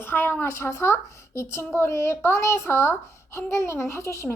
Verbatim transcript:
사용하셔서 이 친구를 꺼내서 핸들링을 해주시면